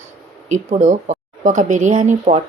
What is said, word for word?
ఇప్పుడు ఒక బిర్యానీ పాట్